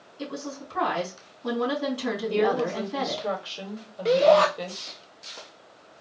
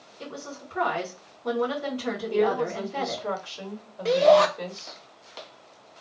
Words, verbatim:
It was a surprise when one of them turned to the Here other and fed it. Destruction of the edifice.